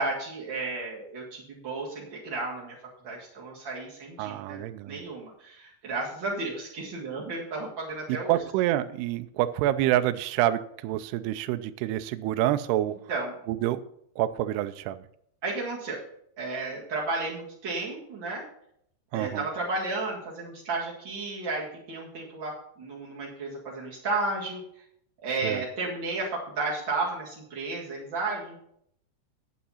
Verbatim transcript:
verdade, eh, eu tive bolsa integral na minha faculdade, então eu saí sem Ah, dívida legal. nenhuma. Graças a Deus, que senão eu estava pagando E até qual que hoje. foi a e qual que foi a virada de chave que você deixou de querer segurança ou Então, ou deu qual que foi a virada de chave? aí o que aconteceu? Eh, trabalhei muito tempo, né, eh, estava Aham. trabalhando, fazendo um estágio aqui, aí fiquei um tempo lá nu numa empresa fazendo estágio, eh, Certo. terminei a faculdade, estava nessa empresa, eles: "Ai,